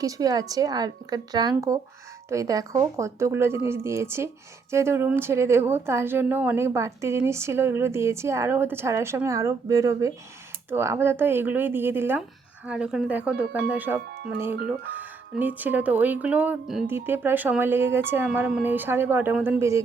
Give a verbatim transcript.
কিছুই আছে আর একটা ট্রাঙ্কও। তো এই দেখো কতগুলো জিনিস দিয়েছি, যেহেতু রুম ছেড়ে দেবো তার জন্য অনেক বাড়তি জিনিস ছিল, এগুলো দিয়েছি। আরও হয়তো ছাড়ার সময় আরও বেরোবে, তো আপাতত এগুলোই দিয়ে দিলাম। আর ওখানে দেখো দোকানদার সব মানে এগুলো নিচ্ছিল, তো ওইগুলো দিতে প্রায় সময় লেগে গেছে আমার, মানে সাড়ে বারোটার মতন বেজে